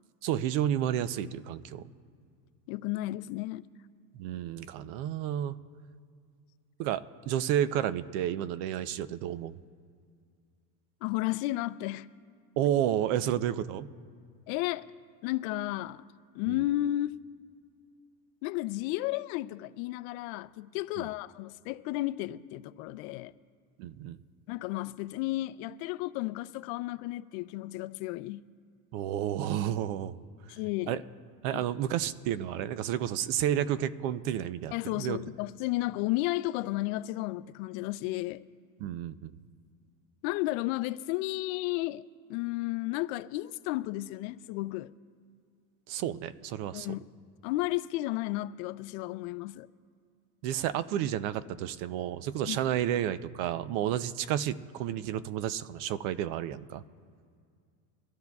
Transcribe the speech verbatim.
そう、非常に生まれやすいという環境。よくないですね。うん、かな。なんか、女性から見て、今の恋愛市場ってどう思う？アホらしいなって。おおー、え、それはどういうこと？え、なんか、うーうん。ん、なんか自由恋愛とか言いながら、結局うん。はそのスペックで見てるっていうところで、うん。うん。なんかまあ別にやってること昔と変わんなくねっていう気持ちが強いおお。あれし、あれ、あの、昔っていうのはあれなんかそれこそ政略結婚的な意味であっえ、てる。で、そうそう、てか普通になんかお見合いとかと何が違うのって感じだし、うんうんうん。なんだろう、まあ別に、うーん、なんかインスタントですよね、すごく。そうね。それはそう。うん。あんまり好きじゃないなって私は思います。実際アプリじゃなかったとしても、それこそ社内恋愛とか、もう同じ近しいコミュニティの友達とかの紹介ではあるやんか。